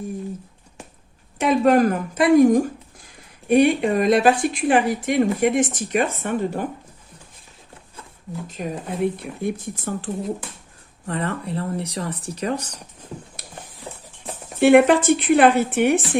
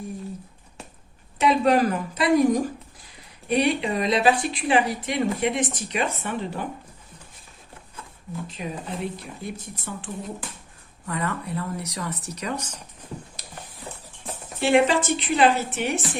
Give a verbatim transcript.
album Panini. Et euh, la particularité, donc il y a des stickers hein, dedans. Donc euh, avec les petites Santoro. Voilà, et là on est sur un stickers. Et la particularité, c'est